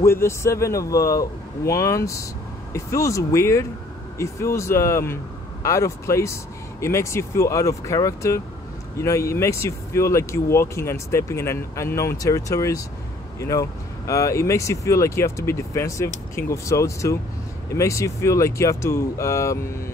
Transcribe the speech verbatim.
With the Seven of uh, Wands, it feels weird. It feels um, out of place. It makes you feel out of character. You know, it makes you feel like you're walking and stepping in an unknown territories. You know, uh, it makes you feel like you have to be defensive. King of Swords too. It makes you feel like you have to. Um,